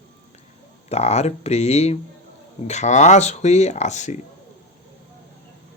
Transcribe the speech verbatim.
তার প্রেম ঘাস হয়ে আসে।